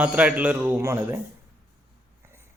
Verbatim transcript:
മാത്രമായിട്ടുള്ളൊരു റൂമാണിത്.